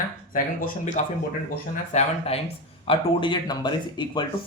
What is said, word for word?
Second question भी काफी important question है. Seven times a two digit number is equal to